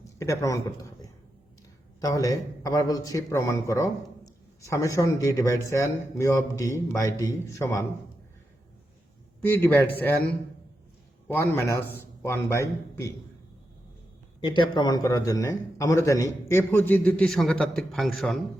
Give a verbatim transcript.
এটা প্রমাণ করতে হবে। তাহলে আবার বলছি, প্রমাণ করো summation D divides N mu of D by D সমান P divides N one minus one by P. এটা প্রমাণ করার জন্য আমরা জানি এফ ও জি দুটি সংখ্যাতাত্ত্বিক ফাংশন।